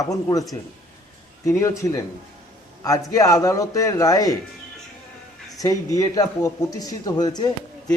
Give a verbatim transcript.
স্থাপন করেছেন তিনিও ছিলেন। আজকে আদালতের রায়ে সেই ডিএটা প্রতিষ্ঠিত হয়েছে।